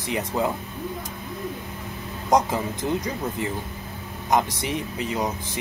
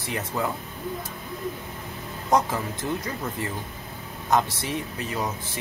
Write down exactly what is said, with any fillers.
as well. Welcome to Drink Review. Obviously, we will see